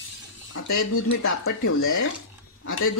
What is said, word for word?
आता हे दूध मी तापत ठेवलंय. आता हे